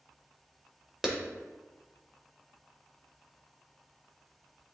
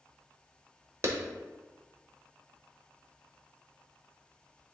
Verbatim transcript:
(no speech)